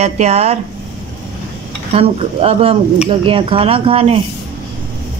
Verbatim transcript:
तैयार। हम अब हम लगे हैं खाना खाने।